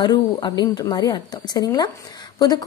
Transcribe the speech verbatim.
அரு அப்படின்ற மாதிரி அர்த்தம். சரிங்களா? புது